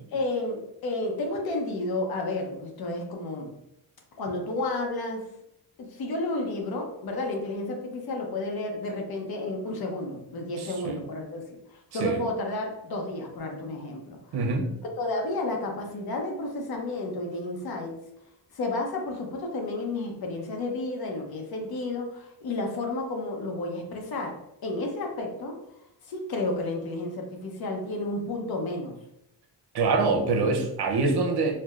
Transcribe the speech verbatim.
Eh, eh, tengo entendido, a ver, esto es como cuando tú hablas, si yo leo un libro, ¿verdad? La inteligencia artificial lo puede leer de repente en un segundo, pues diez segundos, Sí, por decir. Yo me sí. puedo tardar dos días, por darte un ejemplo. Ujú. Pero todavía la capacidad de procesamiento y de insights se basa, por supuesto, también en mis experiencias de vida, en lo que he sentido y la forma como lo voy a expresar. En ese aspecto, sí creo que la inteligencia artificial tiene un punto menos. Claro, pero es, ahí es donde